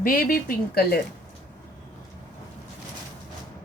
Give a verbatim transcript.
baby pink colour,